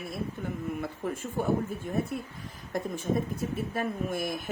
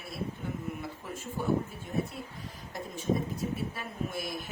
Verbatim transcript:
يعني انتوا لما تدخلوا شوفوا اول فيديوهاتي كانت المشاهدات كتير جدا وحلوه